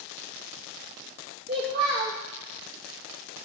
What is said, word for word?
Igual.